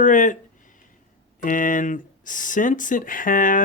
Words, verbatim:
it, and since it has